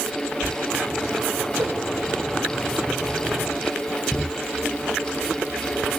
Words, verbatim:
(no speech)